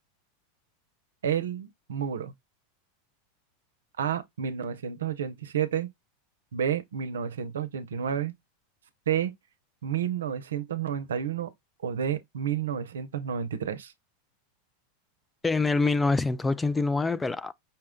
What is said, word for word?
El Muro. A, mil novecientos ochenta y siete, B, mil novecientos ochenta y nueve, C, mil novecientos noventa y uno o D, mil novecientos noventa y tres. En el mil novecientos ochenta y nueve, pelado.